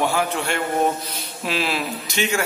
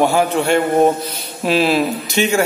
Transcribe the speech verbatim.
वहाँ जो है वो ठीक रहे।